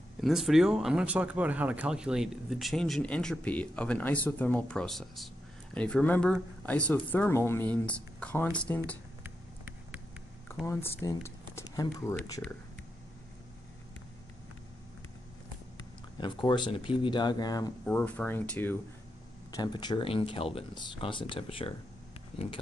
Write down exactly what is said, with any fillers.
In this video, I'm going to talk about how to calculate the change in entropy of an isothermal process. And if you remember, isothermal means constant, constant temperature. And of course, in a P V diagram, we're referring to temperature in kelvins, constant temperature in kelvins.